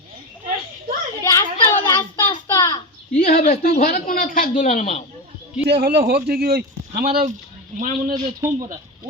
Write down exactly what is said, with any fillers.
আস্তে হবে আস্তে আস্তে কি হবে তুই ঘরে কোনা থাক দোলার মা কি হলো হোক ঠিকই ওই আমার মামুনের যে থম পড়া